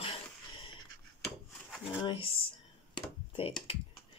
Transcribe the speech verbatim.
Nice thick